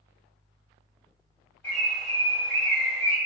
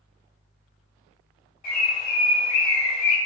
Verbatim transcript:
(no speech)